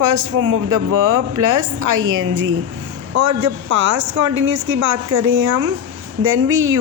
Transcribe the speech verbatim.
First form of the verb plus I N G. और जब past continuous की बात करें हम, देन वी